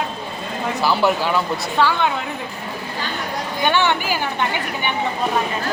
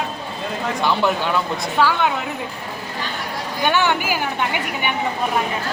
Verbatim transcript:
சாம்பார் காணாம போச்சு. சாம்பார் வருது. இதெல்லாம் வந்து என்னோட தங்கச்சி கல்யாணத்துல போடுறாங்க.